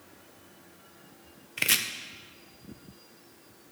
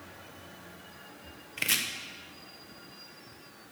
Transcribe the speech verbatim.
(no speech)